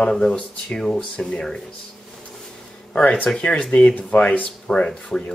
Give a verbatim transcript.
one of those two scenarios. Alright, so here's the device spread for you.